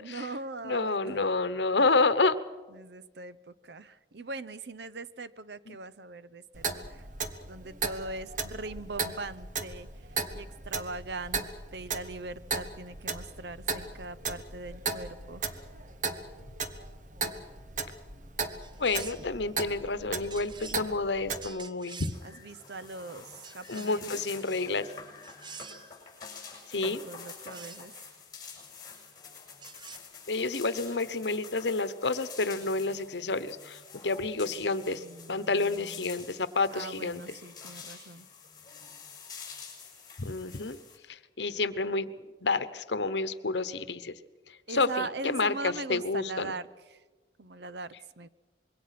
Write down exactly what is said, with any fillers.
No, No, no, no. no es de esta época. Y bueno, y si no es de esta época, ¿qué vas a ver de esta época? Donde todo es rimbombante y extravagante y la libertad tiene que mostrarse en cada parte del cuerpo. Bueno, también tienes razón. Igual pues la moda es como muy, ¿Has visto a los un mundo japoneses? sin reglas. Sí, Todo loco a veces. ellos igual son maximalistas en las cosas, pero no en los accesorios. Porque abrigos gigantes, pantalones gigantes, zapatos Ah, bueno, gigantes. sí, tienes razón. Ujú. Y siempre muy darks, como muy oscuros y grises. Esa, Sophie, ¿qué esa moda marcas me te gusta, la gustan? dark. Como la darks, me